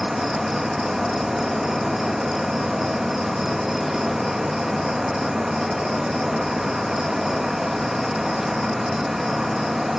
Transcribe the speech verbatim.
(no speech)